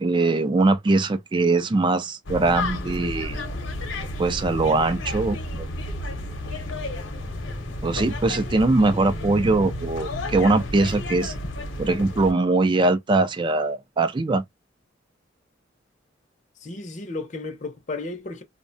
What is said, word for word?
eh, una pieza que es más grande, pues a lo ancho, pues sí, pues se tiene un mejor apoyo o que una pieza que es, por ejemplo, muy alta hacia arriba. Sí, sí, sí, lo que me preocuparía y por ejemplo